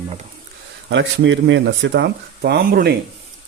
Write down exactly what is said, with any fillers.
అనమాట. అలక్ష్మీర్మే నశ్యతాం త్వామృణి